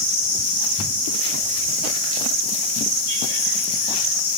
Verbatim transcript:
(no speech)